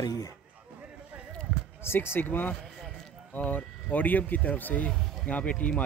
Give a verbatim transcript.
रही है। Six sigma और ऑडियम की तरफ से यहाँ पे टीम